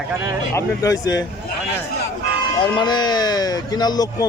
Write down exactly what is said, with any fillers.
আপনারটা হয়েছে তার মানে কিনার লোক কম।